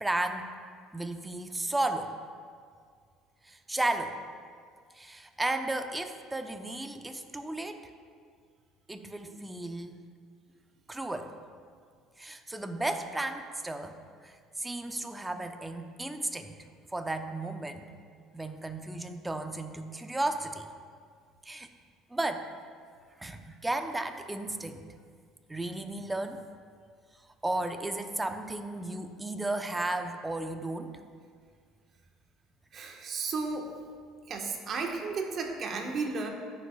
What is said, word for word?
Prank will feel shallow. Shallow. And uh, if the reveal is too late, it will feel cruel. So the best prankster seems to have an in- instinct for that moment when confusion turns into curiosity. But can that instinct really be learned? Or is it something you either have or you don't? So, yes, I think it's a can be learned,